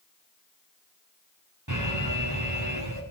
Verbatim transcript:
(no speech)